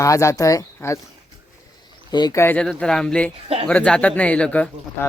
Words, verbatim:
हा जात आहे आज एका ह्याच्यात रामले बरं जातात नाही हे लोक आता